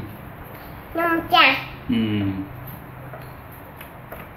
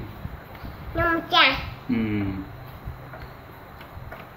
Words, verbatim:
năm trăm. Ừ.